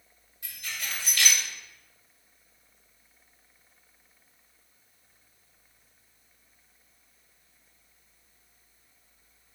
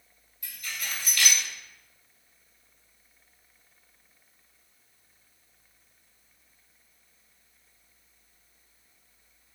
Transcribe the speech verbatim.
(no speech)